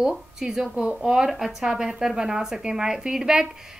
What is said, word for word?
चीज़ों को और अच्छा बेहतर बना सकें। My feedback